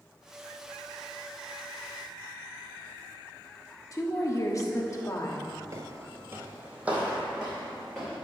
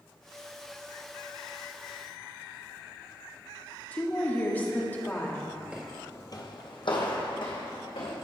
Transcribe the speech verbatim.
Two more years slipped by.